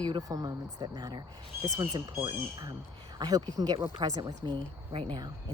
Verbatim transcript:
Beautiful moments that matter. This one's important. Um, I hope you can get real present with me right now.